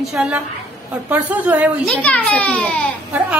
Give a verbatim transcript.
इंशाल्लाह। और परसों जो है वो ईशा की रुखसती है और